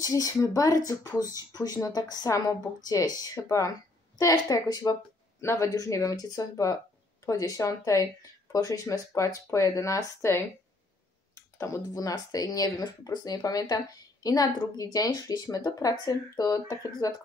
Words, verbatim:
Wróciliśmy bardzo późno tak samo, bo gdzieś chyba, też to jakoś chyba, nawet już nie wiem, wiecie co, chyba po dziesiątej, poszliśmy spać po jedenastej, tam o dwunastej, nie wiem, już po prostu nie pamiętam. I na drugi dzień szliśmy do pracy, do takiej dodatkowej